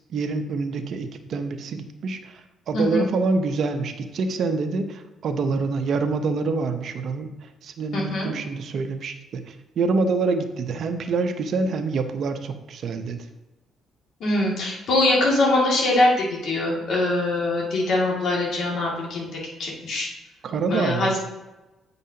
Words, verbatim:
yerin önündeki ekipten birisi gitmiş. Hı Adaları hı. falan güzelmiş. Gideceksen dedi adalarına. Yarım adaları varmış oranın. İsimlerini Hı unuttum hı. şimdi söylemişti de. Yarım adalara git dedi. Hem plaj güzel hem yapılar çok güzel dedi. Hımm. Bu yakın zamanda şeyler de gidiyor. Eee, Didem ablayla Cihan abi gin de gidecekmiş. Eee, Karadağ mı? haz